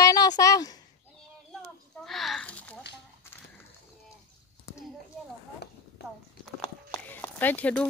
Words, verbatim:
Cái nó sao? Cái thiếu đúng